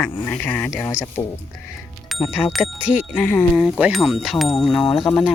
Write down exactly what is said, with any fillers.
นะคะเดี๋ยวเราจะปลูกมะพร้าวกะทินะคะกล้วยหอมทองเนาะแล้วก็มะนาว